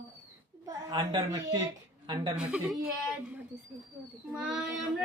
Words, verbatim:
আন্ডারমেট্রিক আন্ডারমেট্রিক